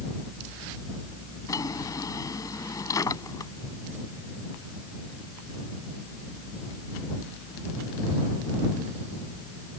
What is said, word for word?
(no speech)